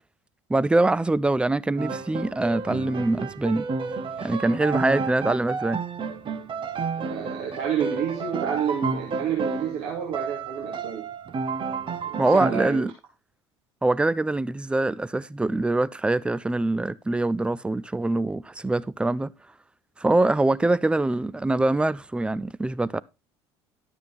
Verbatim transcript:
وبعد كده بقى على حسب الدولة. يعني أنا كان نفسي أتعلم أسباني، يعني كان حلم حياتي إن أنا أتعلم أسباني. آه، اتعلم انجليزي وتعلم اتعلم انجليزي الاول وبعد كده اتعلم اسباني. ما هو ال... اسباني. ال... هو كده كده الإنجليزي ده الأساسي دل- دلوقتي في حياتي عشان الكلية والدراسة والشغل وحاسبات والكلام ده. فهو هو كده كده ال... أنا بمارسه يعني مش بتاع.